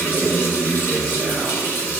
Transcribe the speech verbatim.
So we get down.